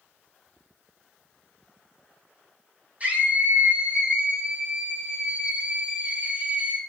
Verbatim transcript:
(no speech)